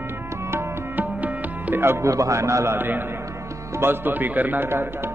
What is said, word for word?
अब वो बहाना ला दें, बस तो फिक्र ना कर,